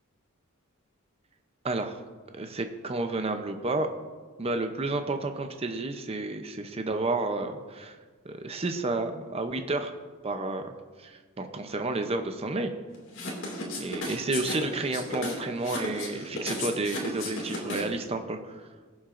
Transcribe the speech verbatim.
Alors, c'est convenable ou pas? Bah, le plus important, comme je t'ai dit, c'est c'est c'est d'avoir euh, euh, six à, à huit heures par, euh, donc concernant les heures de sommeil. Et essaie aussi de créer un plan d'entraînement et fixe-toi des, des objectifs réalistes un peu.